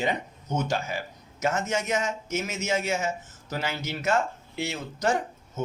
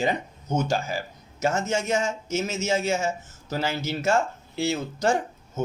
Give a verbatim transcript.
होता है। कहाँ दिया गया है? ए में दिया गया है, तो नाइनटीन का ए उत्तर